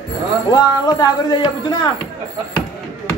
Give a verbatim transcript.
ও আনলো তা করে যাইয়া বুঝছো না